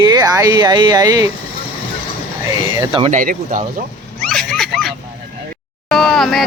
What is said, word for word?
એ આઈ આઈ આઈ તમે ડાયરેક્ટ ઉતારો છો. તો અમે